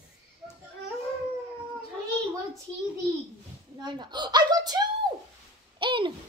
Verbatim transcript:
Three, what's he? No, no. I got two! In!